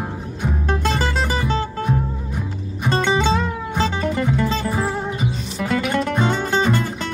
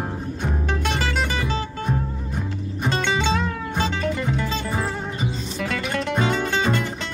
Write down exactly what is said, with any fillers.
(no speech)